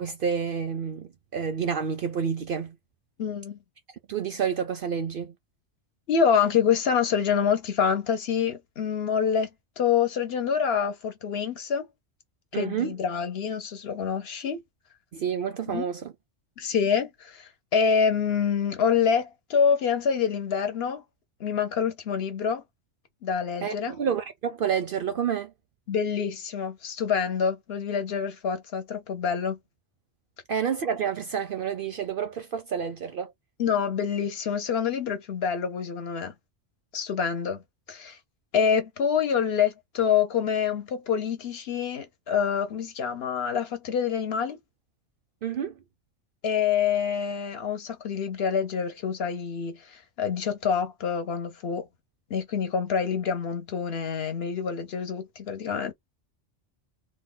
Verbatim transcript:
Queste, mhmm, ehm, dinamiche politiche. Mh. Tu di solito cosa leggi? Io anche quest'anno sto leggendo molti fantasy. Mm, ho letto, sto leggendo ora Fort Winx, che è di Mh-mh. Draghi, non so se lo conosci. Sì, molto Mm. famoso. Sì. Ehm, ho letto Fidanzati dell'inverno, mi manca l'ultimo libro da Eh, leggere. quello vorrei troppo leggerlo, com'è? Bellissimo, stupendo, lo devi leggere per forza, è troppo bello. Eh, non sei la prima persona che me lo dice, dovrò per forza leggerlo. No, bellissimo. Il secondo libro è il più bello, poi secondo me. Stupendo. E poi ho letto come un po' politici, eh, come si chiama? La fattoria degli animali. Mh-mh. E ho un sacco di libri da leggere perché usai eh, diciotto app quando fu, e quindi comprai libri a montone e me li devo leggere tutti praticamente.